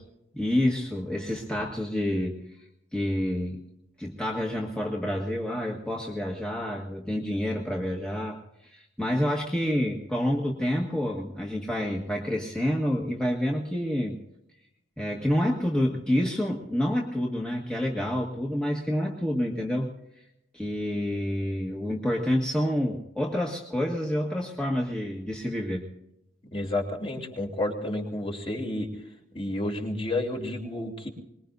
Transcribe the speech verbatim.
Isso, esse status de de de estar viajando fora do Brasil, "Ah, eu posso viajar, eu tenho dinheiro para viajar", mas eu acho que ao longo do tempo a gente vai vai crescendo e vai vendo que, eh, que não é tudo, que isso não é tudo, né, que é legal tudo, mas que não é tudo, entendeu? Que o importante são outras coisas e outras formas de de se viver. Exatamente, concordo também com você e e hoje em dia eu digo que